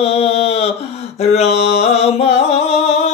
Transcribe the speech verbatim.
Rama.